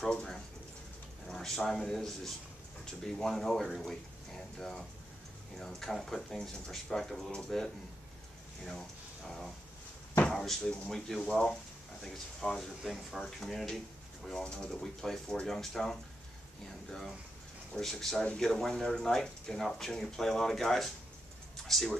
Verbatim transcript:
program. And our assignment is is to be one and oh every week, and uh, you know, kind of put things in perspective a little bit. And you know, uh, obviously, when we do well, I think it's a positive thing for our community. We all know that we play for Youngstown, and uh, we're just excited to get a win there tonight, get an opportunity to play a lot of guys, see what